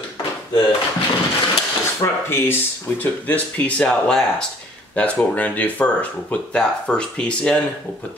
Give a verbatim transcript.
the this front piece, we took this piece out last. That's what we're going to do first. We'll put that first piece in, we'll put